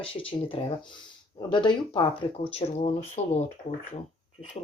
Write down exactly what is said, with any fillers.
ще чи не треба. Додаю паприку червону, солодку. Цю, цю